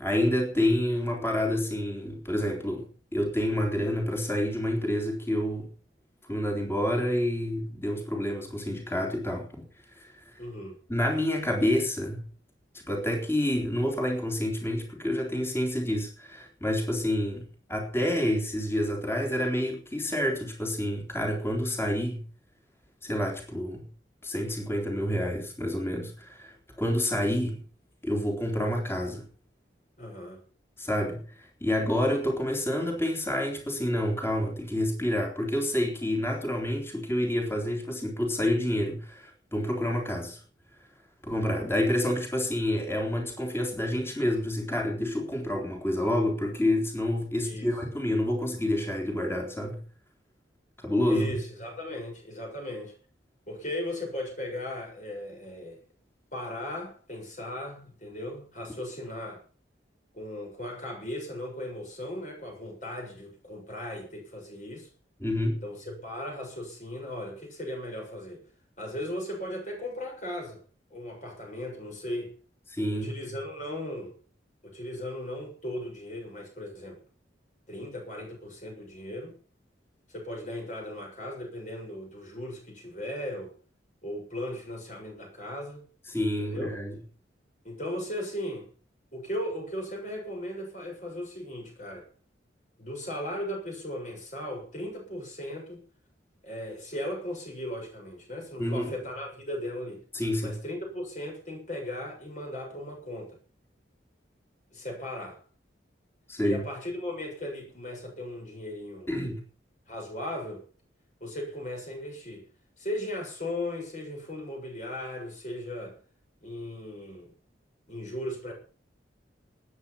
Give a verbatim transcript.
ainda tem uma parada assim, por exemplo, eu tenho uma grana para sair de uma empresa que eu fui mandado embora e deu uns problemas com o sindicato e tal. Uhum. Na minha cabeça, tipo, até que, não vou falar inconscientemente porque eu já tenho ciência disso, mas tipo assim, até esses dias atrás era meio que certo, tipo assim, cara, quando sair, sei lá, tipo, cento e cinquenta mil reais, mais ou menos, quando sair, eu vou comprar uma casa. Uhum. Sabe? E agora eu tô começando a pensar em, tipo assim, não, calma, tem que respirar. Porque eu sei que, naturalmente, o que eu iria fazer, tipo assim, putz, saiu o dinheiro, vamos procurar uma casa pra comprar. Dá a impressão que, tipo assim, é uma desconfiança da gente mesmo. Tipo assim, cara, deixa eu comprar alguma coisa logo, porque senão esse dinheiro vai comigo, eu não vou conseguir deixar ele guardado, sabe? Cabuloso? Isso, exatamente, exatamente. Porque aí você pode pegar, é, é, parar, pensar, entendeu? Raciocinar com, com a cabeça, não com a emoção, né? Com a vontade de comprar e ter que fazer isso. Uhum. Então você para, raciocina, olha, o que, que seria melhor fazer? Às vezes você pode até comprar a casa, ou um apartamento, não sei. Sim. Utilizando não, utilizando não todo o dinheiro, mas, por exemplo, trinta, quarenta por cento do dinheiro. Você pode dar entrada numa casa, dependendo do, dos juros que tiver, ou, ou o plano de financiamento da casa. Sim, verdade. Então você, assim, o que eu, o que eu sempre recomendo é, fa é fazer o seguinte, cara. Do salário da pessoa mensal, trinta por cento, é, se ela conseguir, logicamente, né? Se não for uhum. afetar na vida dela ali. Sim, sim. Mas trinta por cento tem que pegar e mandar para uma conta. Separar. Sim. E a partir do momento que ali começa a ter um dinheirinho razoável, você começa a investir. Seja em ações, seja em fundo imobiliário, seja em, em juros